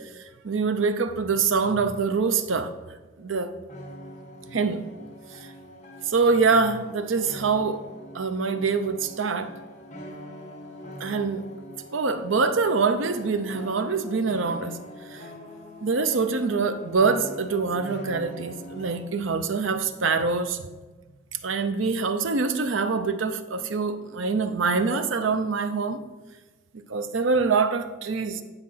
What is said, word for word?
We would wake up to the sound of the rooster, the hen. So, yeah, that is how uh, my day would start. And so birds have always been have always been around us. There are certain ro- birds to our localities, like you also have sparrows, and we also used to have a bit of a few minor miners around my home because there were a lot of trees